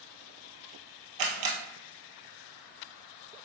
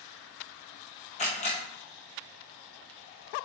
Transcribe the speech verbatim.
(no speech)